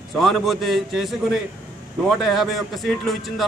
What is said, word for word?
సానుభూతి చేసుకుని నూట యాభై ఒక్క సీట్లు ఇచ్చిన